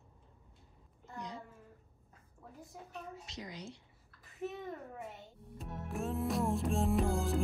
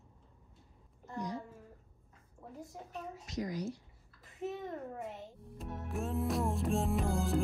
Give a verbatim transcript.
Um, yeah. What is it called? Puree. Puree. Good news, good news.